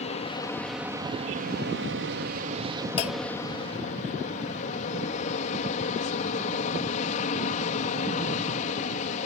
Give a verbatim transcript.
(no speech)